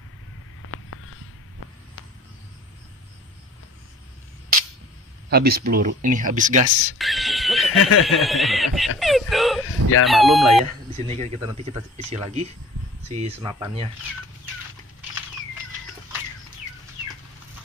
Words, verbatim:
Habis peluru, ini habis gas. Ya maklum lah ya, di sini kita nanti kita isi lagi si senapannya.